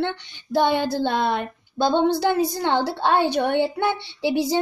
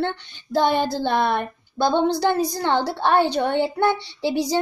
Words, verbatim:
dayadılar. Babamızdan izin aldık. Ayrıca öğretmen de bizim